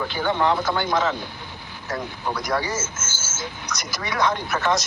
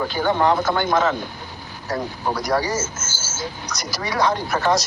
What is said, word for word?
කියලා මාව තමයි මරන්නේ. දැන් ඔබ දියාගේ සිතුවිලි හරි ප්‍රකාශ